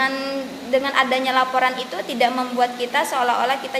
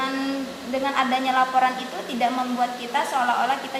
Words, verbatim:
Dengan adanya laporan itu tidak membuat kita seolah-olah kita